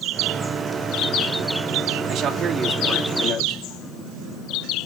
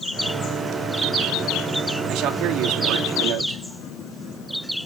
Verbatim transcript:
I shall here use the word to denote